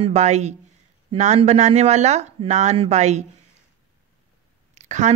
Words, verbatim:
By, नान बनाने वाला नान by. खाना